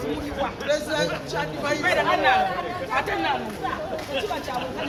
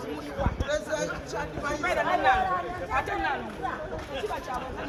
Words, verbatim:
President Chad